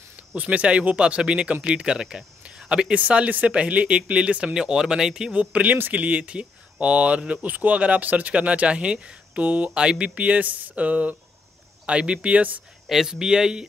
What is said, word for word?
उसमें से I hope आप सभी ने कंप्लीट कर रखा है। अभी इस साल इससे पहले एक प्लेलिस्ट हमने और बनाई थी, वो प्रीलिम्स के लिए थी, और उसको अगर आप सर्च करना चाहें तो आई B P S I B P S S B I